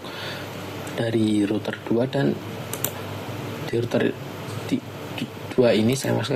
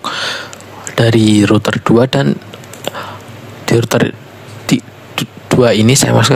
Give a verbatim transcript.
dari router dua, dan di router dua ini saya masukkan